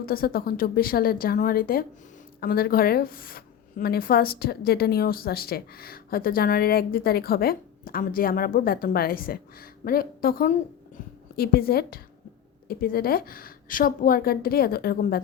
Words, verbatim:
চলতেছে তখন চব্বিশ সালের জানুয়ারিতে আমাদের ঘরে মানে ফার্স্ট যেটা নিউজ আসছে হয়তো জানুয়ারির এক দুই তারিখ হবে আমার যে আমার আব্বুর বেতন বাড়াইছে। মানে তখন ইপিজেড ইপিজেডে সব ওয়ার্কারদেরই এরকম বেতন